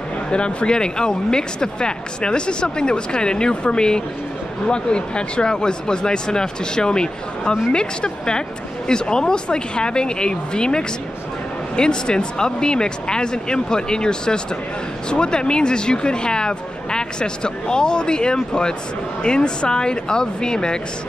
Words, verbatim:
that I'm forgetting. Oh, mixed effects. Now this is something that was kind of new for me. Luckily Petra was, was nice enough to show me. A mixed effect is almost like having a vMix instance of vMix as an input in your system. So what that means is you could have access to all the inputs inside of vMix